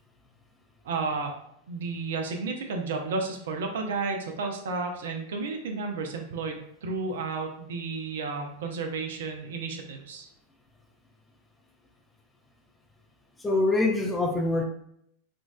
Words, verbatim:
Uh, the uh, significant job losses for local guides, hotel staffs, and community members employed throughout the um, conservation initiatives. So rangers often work